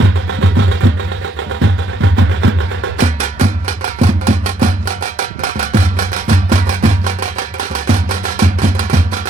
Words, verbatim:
(no speech)